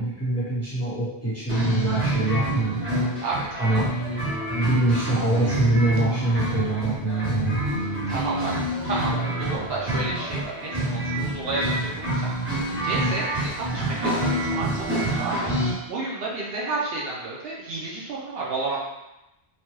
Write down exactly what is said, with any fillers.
hükümetin içine ot geçirmeyi her şeyi yapmıyor. Ama bizim işte hava şunluğuna başlamak olarak yani. Tamam lan, tamam. Yok da şöyle bir şey var. Neyse konuştuğumuz olaya dönüyorum sen. C S, hesap mekanizması var. Oyunda bir de her şeyden böyle hileci sorunu var. Valorant